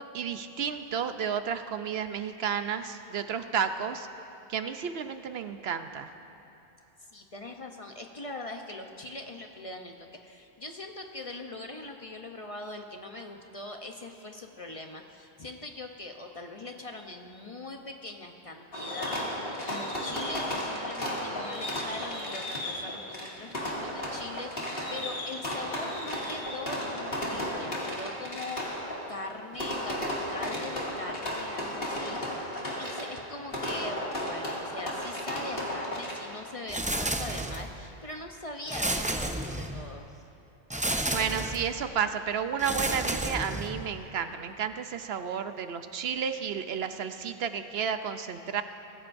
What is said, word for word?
y distinto de otras comidas mexicanas, de otros tacos, que a mí simplemente me encanta. Sí, tenés razón. Es que la verdad es que los chiles es lo que le dan el toque. Yo siento que de los lugares en los que yo lo he probado, el que no me gustó, ese fue su problema. Siento yo que o tal vez le echaron en muy pequeña cantidad los chiles, simplemente no le echaron y lo reemplazaron con otro tipo de chile, pero el sabor no quedó quedó como carne, como caldo de carne, algo así. No sé, es como que, vale, o sea, sí sabe a carne, sí no se ve, no sabe mal, pero no sabía de todo. Bueno, sí, eso pasa, pero una buena birria a mí me encanta. Me encanta ese sabor de los chiles y la salsita que queda concentrada